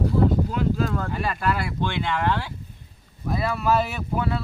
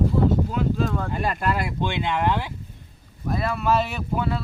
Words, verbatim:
Phone phone કરવા દે. એટલે તારા કોઈ ના આવે? અરે મારે એક ફોન